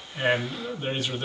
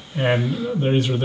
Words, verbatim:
and there is